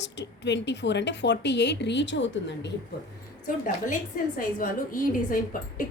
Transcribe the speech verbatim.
Twenty four అంటే forty eight reach అవుతుందండి hip. So double XL size వాళ్ళు ఈ డిజైన్ పర్టికులర్